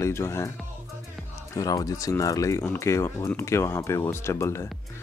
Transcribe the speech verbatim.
जो हैं रावजीत सिंह नार्ली, उनके उनके वहाँ पे वो स्टेबल है।